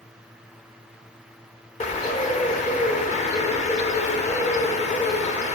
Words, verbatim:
(no speech)